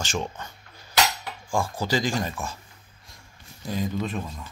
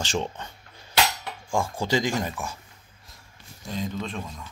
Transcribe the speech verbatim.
場所。あ、固定できないか。えーと、どうしようかな。